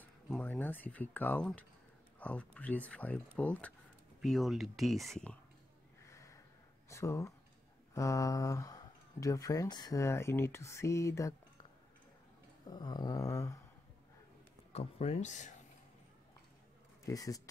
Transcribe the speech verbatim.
minus, if we count, output is five volt, purely D C. So uh, dear friends, uh, you need to see the uh, components. This is